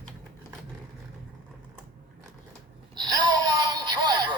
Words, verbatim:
Zero one driver.